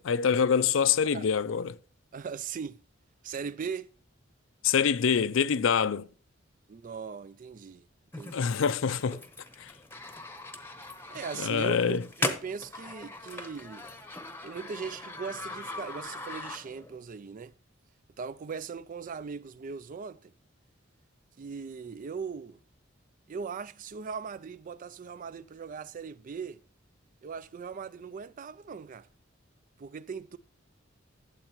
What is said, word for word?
Aí tá jogando só a Série D agora. Assim, Série B? Série D, D de dado. Não, entendi, entendi. É, assim, eu, eu, Ai, eu penso que, que tem muita gente que gosta de ficar. Igual você falou de Champions aí, né? Eu tava conversando com uns amigos meus ontem que eu. Eu acho que se o Real Madrid botasse o Real Madrid pra jogar a Série B, eu acho que o Real Madrid não aguentava, não, cara. Porque tem tudo.